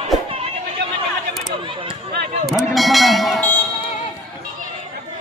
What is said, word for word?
Balik ke lapangan.